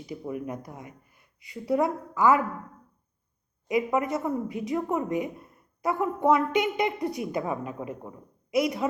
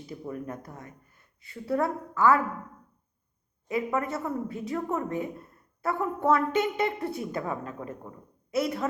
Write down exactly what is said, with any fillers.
পরিণত হয়। সুতরাং আর এরপরে যখন ভিডিও করবে তখন কন্টেন্টটা একটু চিন্তা ভাবনা করে করো। এই ধরনের